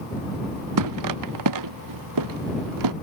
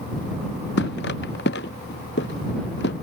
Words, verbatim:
(no speech)